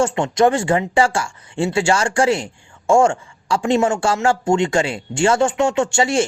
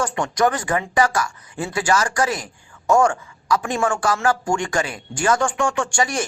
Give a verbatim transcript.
दोस्तों चौबीस घंटा का इंतजार करें और अपनी मनोकामना पूरी करें। जी हाँ दोस्तों, तो चलिए